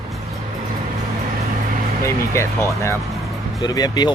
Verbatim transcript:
ไม่มีแกะถอดนะครับจดทะเบียนปี